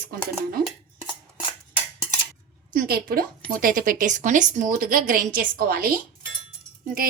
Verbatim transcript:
తీసుకుంటున్నాను. ఇంకా ఇప్పుడు మూత అయితే పెట్టేసుకొని స్మూత్గా గ్రైండ్ చేసుకోవాలి. ఇంకా